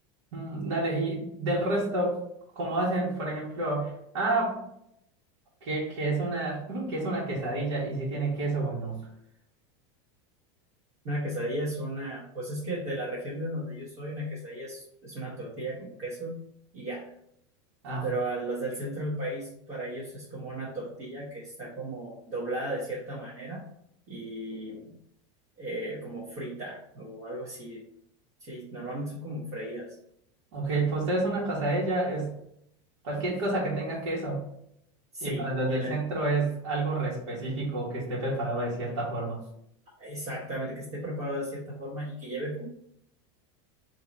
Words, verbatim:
Mm, dale, y del resto, ¿cómo hacen, por ejemplo, ah, que, que es una, que es una quesadilla y si tiene queso o no? Una quesadilla es una, pues es que de la región de donde yo soy, una quesadilla es, es una tortilla con queso y ya. Ah, Pero a los del centro del país, para ellos es como una tortilla que está como doblada de cierta manera y eh, como frita o algo así. Sí, normalmente son como freídas. ok, pues ustedes una quesadilla es cualquier cosa que tenga queso. Y para Sí, los del el- centro es algo re específico que esté preparado de cierta forma. exactamente, que esté preparado de cierta forma y que lleve como